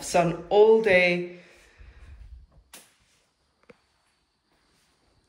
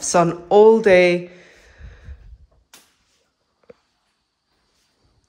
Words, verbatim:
sun all day.